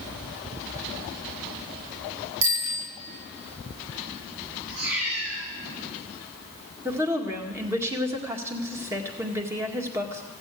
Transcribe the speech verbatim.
The little room in which he was accustomed to sit when busy at his books